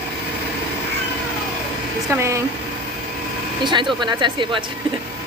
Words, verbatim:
He's coming. He's trying to open that Tesco, but